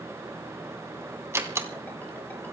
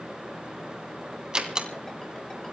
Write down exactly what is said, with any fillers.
(no speech)